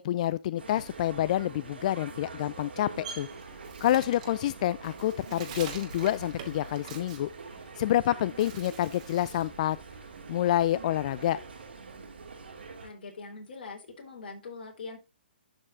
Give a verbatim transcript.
punya rutinitas supaya badan lebih bugar dan tidak gampang capek tuh. Kalau sudah konsisten, aku tertarik jogging dua sampai tiga kali seminggu. Seberapa penting punya target jelas saat mulai olahraga? Target yang jelas itu membantu latihan